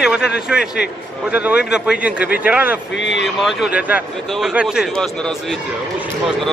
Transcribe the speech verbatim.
Вот это сегодняшний, вот это именно поединка ветеранов и молодежи. Это, это очень важно развитие, очень важно